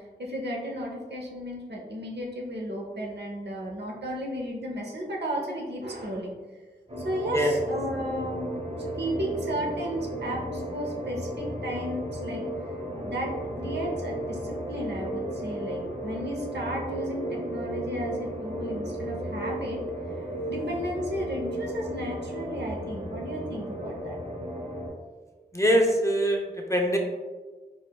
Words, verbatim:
If you get a notification means when immediately we'll open, and uh, not only we read the message but also we keep scrolling. So yes, Yes. um, so keeping certain apps for specific times, like that creates a discipline, I would say. Like when we start using technology as a tool instead of habit, dependency reduces naturally, I think. What do you think about that? Yes, uh, depending.